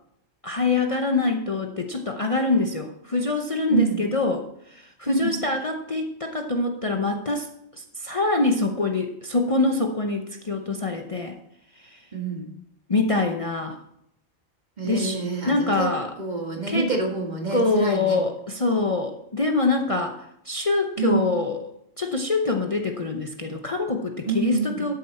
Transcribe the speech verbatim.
這い上がらないとってちょっと上がるんですよ。浮上するんですけど、浮上して上がっていったかと思ったらまたさらにそこに底の底に突き落とされてうん。みたいな。でしえー、あ、なんじゃあ結か構ね、見て結る方もね、辛いね。構そうでもなんか宗うん。教ちょっと宗教も出てくるんですけど、韓国ってうキリストん。教